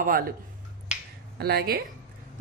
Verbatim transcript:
ఆవాలు, అలాగే